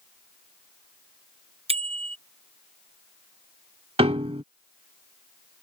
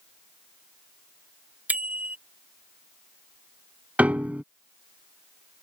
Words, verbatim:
(no speech)